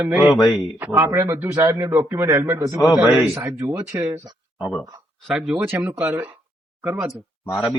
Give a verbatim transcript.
આપણે બધું સાહેબ ને ડોક્યુમેન્ટ હેલ્મેટ બધું સાહેબ જોવો છે સાહેબ જોવો છે એમનું કરવા દો મારા